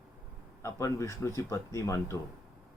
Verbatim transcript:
आपण विष्णूची पत्नी मानतो,